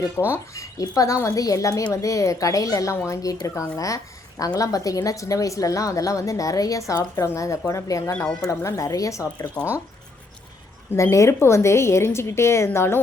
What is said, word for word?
இருக்கும். இப்போ தான் வந்து எல்லாமே வந்து கடையிலெல்லாம் வாங்கிட்டு இருக்காங்க. நாங்கள்லாம் பார்த்திங்கன்னா சின்ன வயசுலலாம் அதெல்லாம் வந்து நிறைய சாப்பிட்றோங்க. இந்த கோணப்புளியங்காய் நவப்பழம்லாம் நிறைய சாப்பிட்ருக்கோம். இந்த நெருப்பு வந்து எரிஞ்சிக்கிட்டே இருந்தாலும்